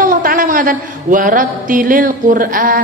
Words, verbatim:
Allah Ta'ala mengatakan warattilil Qur'an